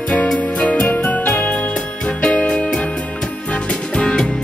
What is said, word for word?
(no speech)